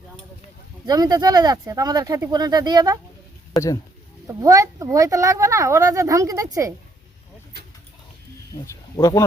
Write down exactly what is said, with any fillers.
জমিতে চলে যাচ্ছে, তো আমাদের ক্ষতিপূরণটা দিয়ে দাও। তো ভয় ভয় তো লাগবে না, ওরা যে ধমকি দিচ্ছে। ওরা কোনো